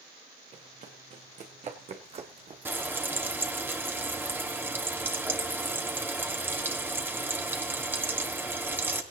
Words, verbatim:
(no speech)